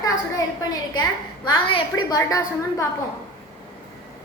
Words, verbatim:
பரோட்டா சுட ஹெல்ப் பண்ணியிருக்கேன். வாங்க எப்படி பரோட்டா சுடணும்னு பார்ப்போம்.